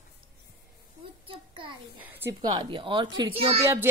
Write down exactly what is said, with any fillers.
चिपका दिया और खिड़कियों पे अब